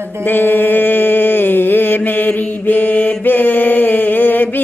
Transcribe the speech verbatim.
दे मेरी बेबे